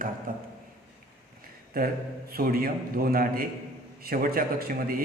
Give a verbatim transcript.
घालतात. तर सोडियम दोन आठ एक शेवटच्या कक्षेमध्ये